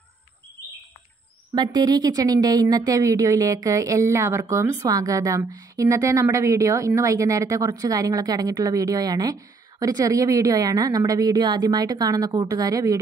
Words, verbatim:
ബത്തേരി കിച്ചണിൻ്റെ ഇന്നത്തെ വീഡിയോയിലേക്ക് എല്ലാവർക്കും സ്വാഗതം. ഇന്നത്തെ നമ്മുടെ വീഡിയോ ഇന്ന് വൈകുന്നേരത്തെ കുറച്ച് കാര്യങ്ങളൊക്കെ അടങ്ങിയിട്ടുള്ള വീഡിയോയാണ്. ഒരു ചെറിയ വീഡിയോയാണ്. നമ്മുടെ വീഡിയോ ആദ്യമായിട്ട് കാണുന്ന കൂട്ടുകാർ വീഡിയോ